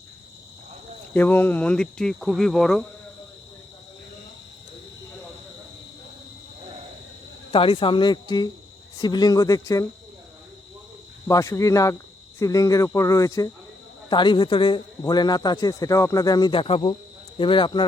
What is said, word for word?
এবং মন্দিরটি খুবই বড়। তারই সামনে একটি শিবলিঙ্গ দেখছেন, বাসুকী নাগ শিবলিঙ্গের উপর রয়েছে। তারই ভেতরে ভোলেনাথ আছে, সেটাও আপনাদের আমি দেখাবো। এবারে আপনারা